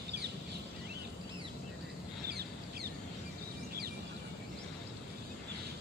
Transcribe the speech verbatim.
(no speech)